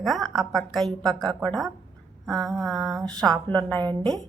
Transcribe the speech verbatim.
ఆ పక్క ఈ పక్క కూడా షాపులు ఉన్నాయండి.